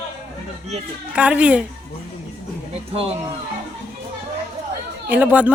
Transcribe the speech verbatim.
কার বিয়ে? এলো বদমা